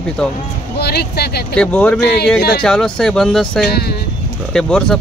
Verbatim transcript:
पितो बोर ते बोर भी एक एकदा चालू असतंय बंद असतंय ते बोर